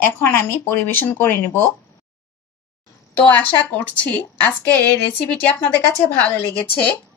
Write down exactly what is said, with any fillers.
এখন আমি পরিবেশন করে নেব। তো আশা করছি আজকের এই রেসিপিটি আপনাদের কাছে ভালো লেগেছে।